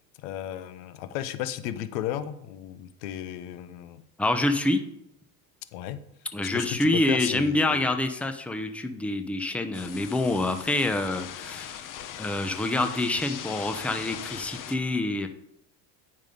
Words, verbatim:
Euh, après, je sais pas si t'es bricoleur ou t'es... Alors je le suis, Ouais. Parce je que le ce que tu peux suis faire, et j'aime bien c'est... regarder ça sur YouTube des, des chaînes. Mais bon, après, euh, euh, je regarde des chaînes pour refaire l'électricité